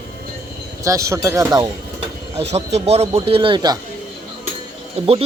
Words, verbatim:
চারশো টাকা দাও। আর সবচেয়ে বড় বটি হলো এটা। এই বটি